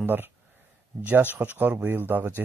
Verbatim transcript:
Jaş Qo'chqor bu yil dag'i